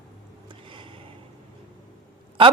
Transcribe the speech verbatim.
अब